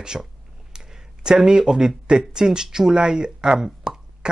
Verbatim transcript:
election. Tell me of the thirteenth of July um,